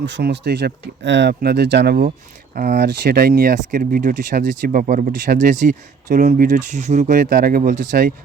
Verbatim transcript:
समस्त हिसाब आपनादेर जानाबो और सेटाई निये आजकेर भिडियोटी साजिয়েছি বা পর্বটি সাজিয়েছি। চলুন ভিডিওটি শুরু করি। তার আগে বলতে চাই